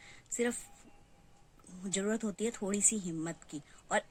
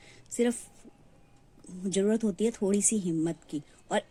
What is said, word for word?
सिर्फ जरूरत होती है थोड़ी सी हिम्मत की और